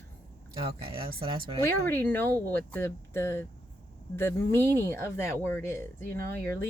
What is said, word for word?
Okay, that's so that's what we I already know what the the the meaning of that word is. You know, you're leaving